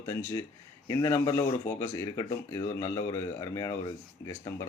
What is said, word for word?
அஞ்சு இந்த நம்பரில் ஒரு ஃபோக்கஸ் இருக்கட்டும். இது ஒரு நல்ல ஒரு அருமையான ஒரு கெஸ்ட் நம்பர்.